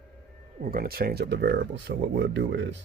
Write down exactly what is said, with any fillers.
we're going to change up the variable. So what we'll do is